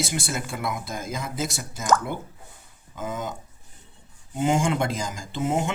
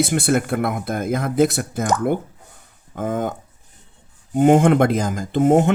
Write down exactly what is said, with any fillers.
इसमें सेलेक्ट करना होता है। यहाँ देख सकते हैं आप लोग मोहन बडियाम है, तो मोहन